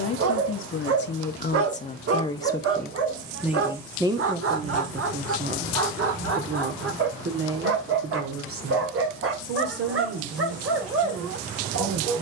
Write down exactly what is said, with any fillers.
Right with these words, he made answer very swiftly. Lady, name it what the love that you call. Good love, the name, the daughter of sleep. For so many